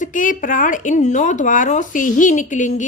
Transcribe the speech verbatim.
के प्राण इन नौ द्वारों से ही निकलेंगे।